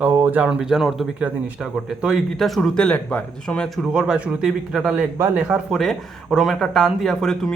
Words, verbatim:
ও জারণ বিজারণ অর্ধ বিক্রিয়া জিনিসটা ঘটে। তো এইটা শুরুতে লেখবা, যে সময় শুরু করবা শুরুতেই বিক্রিয়াটা লেখবা, লেখার পরে ওরকম একটা টান দিয়া পরে তুমি